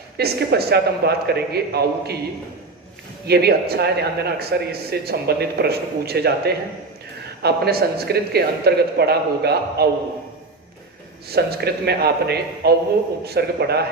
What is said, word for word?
इसके पश्चात हम बात करेंगे आऊ की। ये भी अच्छा है ध्यान देना, अक्सर इससे संबंधित प्रश्न पूछे जाते हैं। आपने संस्कृत के अंतर्गत पढ़ा होगा औ। संस्कृत में आपने औ उपसर्ग पढ़ा है।